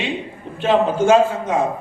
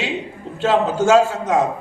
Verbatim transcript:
तुमच्या मतदारसंघात